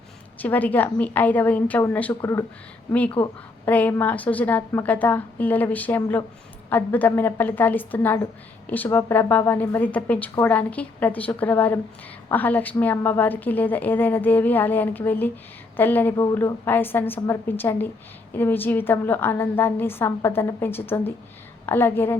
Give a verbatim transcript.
చివరిగా మీ ఐదవ ఇంట్లో ఉన్న శుక్రుడు మీకు ప్రేమ, సృజనాత్మకత, పిల్లల విషయంలో అద్భుతమైన ఫలితాలు ఇస్తున్నాడు. ఈ శుభ ప్రభావాన్ని మరింత పెంచుకోవడానికి ప్రతి శుక్రవారం మహాలక్ష్మి అమ్మవారికి లేదా ఏదైనా దేవి ఆలయానికి వెళ్ళి తెల్లని పువ్వులు, పాయసాన్ని సమర్పించండి. ఇది మీ జీవితంలో ఆనందాన్ని, సంపదను పెంచుతుంది. అలాగే